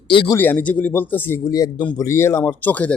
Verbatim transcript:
এগুলি আমি যেগুলি বলতেছি এগুলি একদম রিয়েল, আমার চোখে দেখা।